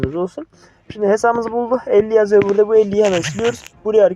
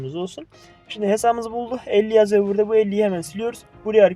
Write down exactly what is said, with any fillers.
olsun. Şimdi hesabımız buldu. elli yazıyor burada. Bu elliyi hemen siliyoruz. Buraya